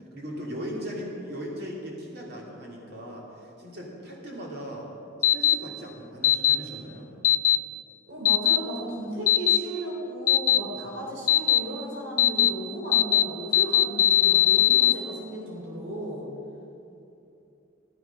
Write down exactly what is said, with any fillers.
그리고 또 여행자인, 여행자인 게 티가 나니까 진짜 탈 때마다 스트레스 받지 않, 않으셨나요? 어, 맞아요. 막 덤태기에 씌우려고 막 바가지 씌우고 이러는 사람들이 너무 많으니까 어딜 가든 되게 막 모기문제가 생길 정도로